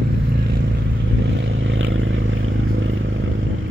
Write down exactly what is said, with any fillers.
(no speech)